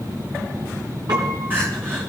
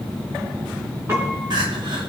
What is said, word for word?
(no speech)